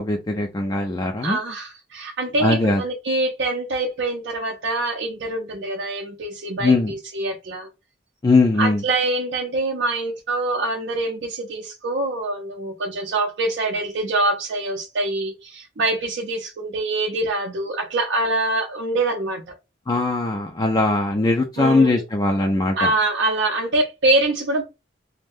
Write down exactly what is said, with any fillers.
వ్యతిరేకంగా ఎళ్లారా? ఆ! అంటే అదే. ఇప్పుడు అదే. మనకి టెన్త్ అయిపోయిన తర్వాత ఇంటర్ ఉంటుంది గదా! ఎంపీసీ, హ్మ్. బైపీసీ అట్లా. హ్మ్. హ్మ్. అట్లా ఏంటంటే మా ఇంట్లో అందరూ ఎంపీసీ తీసుకో నువ్వు కొంచెం సాఫ్ట్‌వేర్ సైడ్ ఎళ్తే జాబ్స్ అయి ఒస్తాయి. బైపీసీ తీసుకుంటే ఏది రాదు. అట్లా అలా ఉండేదన్నమాట. ఆ! అలా నిరుత్సాహం హ్మ్. జేసేవాళ్ళన్నమాట. ఆ! అలా అంటే పేరెంట్స్ కూడా